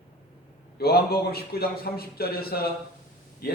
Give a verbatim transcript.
요한복음 십구 장 삼십 절에서